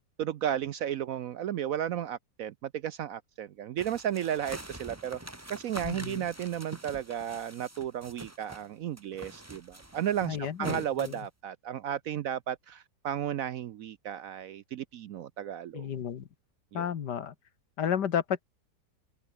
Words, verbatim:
tunog galing sa ilong ang alam mo yun, wala namang accent, matigas ang accent lang. Hindi naman sa nilalait ko sila pero kasi nga hindi natin naman talaga naturang wika ang Ingles, 'di ba? Ano lang siya, Ayan, pangalawa oo. dapat. Ang ating dapat pangunahing wika ay Filipino, Tagalog. Ayun, 'Yun. tama. Alam mo dapat